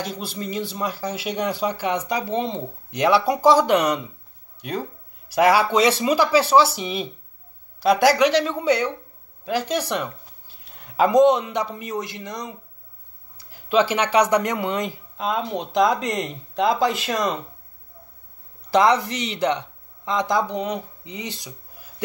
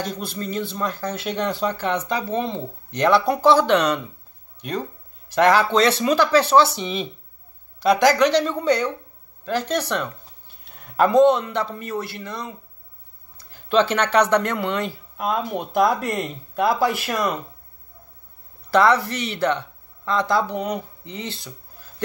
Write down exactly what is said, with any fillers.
aqui com os meninos, mas eu chegar na sua casa, tá bom, amor? E ela concordando, viu? Isso aí eu já conheço muita pessoa assim. Até grande amigo meu. Presta atenção. Amor, não dá pra mim hoje não. Tô aqui na casa da minha mãe. Ah, amor, tá bem. Tá, paixão? Tá, vida? Ah, tá bom. Isso.